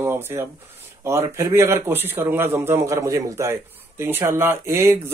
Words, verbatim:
आपसे अब, और फिर भी अगर कोशिश करूंगा जमजम अगर मुझे मिलता है तो इंशाल्लाह एक